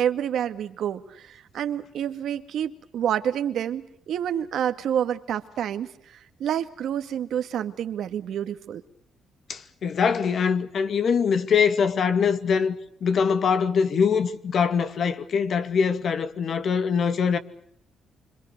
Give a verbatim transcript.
everywhere we go. And if we keep watering them, even uh, through our tough times, life grows into something very beautiful. Exactly, and and even mistakes or sadness then become a part of this huge garden of life. Okay, that we have kind of nurtured, nurtured